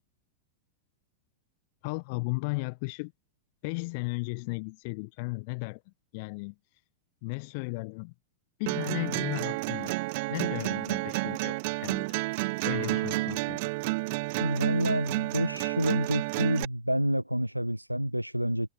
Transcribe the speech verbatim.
Talha, bundan yaklaşık beş sene öncesine gitseydin kendine ne derdin? Yani ne söylerdin? Bir tane cümle aklına. Ne söylerdin beş sene kendine? Böyle bir şans olsa. Benle konuşabilsem beş yıl önceki